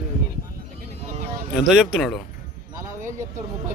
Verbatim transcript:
ఎంత చెప్తున్నాడు? నలభై వేలు చెప్తాడు. ముప్పై